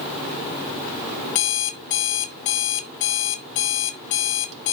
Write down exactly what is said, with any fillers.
(no speech)